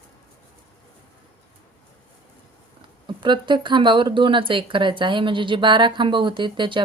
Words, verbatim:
प्रत्येक खांबावर दोनाचा एक करायचा आहे, म्हणजे जे बारा खांब होते त्याच्या